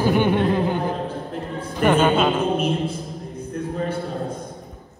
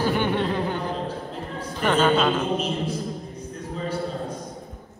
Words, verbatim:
Is where it starts.